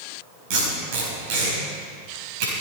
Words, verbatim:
(no speech)